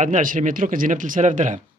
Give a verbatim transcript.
عندنا عشرين متر وكنزينها بثلاثة آلاف درهم.